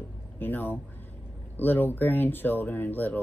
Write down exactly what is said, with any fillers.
you know, little grandchildren, little